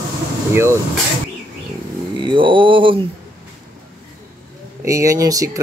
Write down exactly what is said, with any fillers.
Yun. Yun. Ayan yung secret.